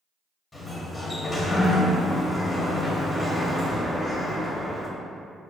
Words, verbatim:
(no speech)